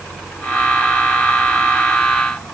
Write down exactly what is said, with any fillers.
(no speech)